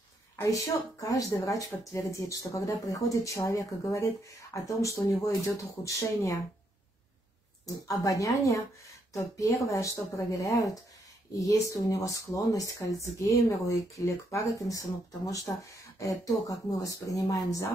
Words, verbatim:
А еще каждый врач подтвердит, что когда приходит человек и говорит о том, что у него идет ухудшение обоняния, то первое, что проверяют, есть ли у него склонность к Альцгеймеру или к Паркинсону, потому что то, как мы воспринимаем запах,